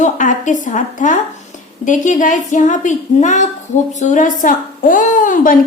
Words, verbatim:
जो आपके साथ था। देखिए गाइस, यहाँ पे इतना खूबसूरत सा ओम बन